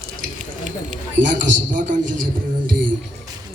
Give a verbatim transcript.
నాకు శుభాకాంక్షలు చెప్పినటువంటి